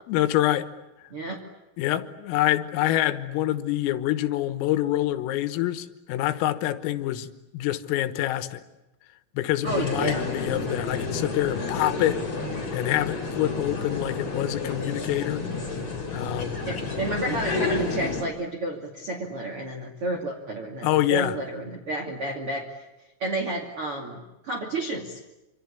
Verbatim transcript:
That's right. Yeah. Yeah. I, I had one of the original Motorola Razors, and I thought that thing was just fantastic because it reminded me of that. I could sit there and pop it and have it flip open like it was a communicator. Um, remember how they had the checks, like you have to go to the second letter and then the third letter and then oh, the yeah. third letter and then back and back and back. And they had um, competitions